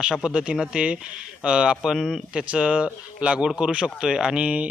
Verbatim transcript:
अशा पद्धतीनं ते आपण त्याचं लागवड करू शकतो आहे आणि